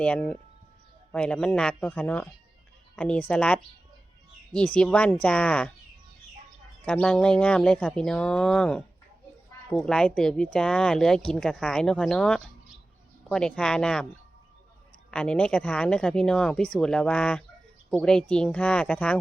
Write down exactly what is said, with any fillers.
เตียนไว้แล้วมันหนักเนาะค่ะเนาะอันนี้สลัดยี่สิบวันจ้ากำลังง่ายงามเลยค่ะพี่น้องปลูกหลายเติบอยู่จ้าเหลือกินกะขายเนาะค่ะเนาะพอได้ค่าน้ำอันนี้ในกระถางเด้อค่ะพี่น้องพิสูจน์แล้วว่าปลูกได้จริงค่ะกระถาง